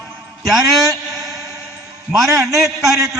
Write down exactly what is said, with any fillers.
ત્યારે મારે અનેક કાર્યક્રમ